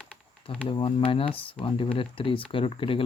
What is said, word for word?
তাহলে one minus one divided three square root কেটে গেল